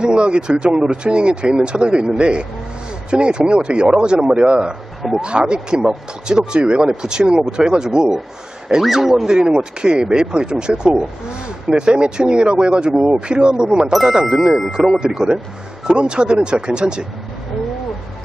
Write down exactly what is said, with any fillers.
생각이 들 정도로 튜닝이 돼 있는 차들도 있는데 튜닝의 종류가 되게 여러 가지란 말이야. 뭐 바디킷 막 덕지덕지 외관에 붙이는 것부터 해가지고 엔진 건드리는 거 특히 매입하기 좀 싫고, 근데 세미 튜닝이라고 해가지고 필요한 부분만 따다닥 넣는 그런 것들이 있거든. 그런 차들은 진짜 괜찮지.